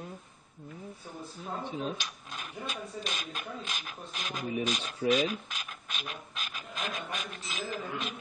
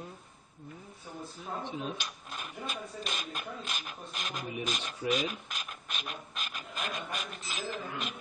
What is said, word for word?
So it's probably enough. Jonathan said that the electronics because a little spread.